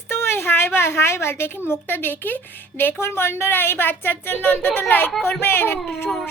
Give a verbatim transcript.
তো হাই বা হাই বা দেখি মুখটা দেখি। দেখুন বন্ধুরা, এই বাচ্চার জন্য অন্তত লাইক করবেন, একটু